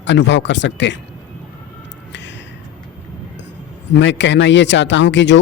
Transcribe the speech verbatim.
अनुभव कर सकते हैं। मैं कहना ये चाहता हूँ कि जो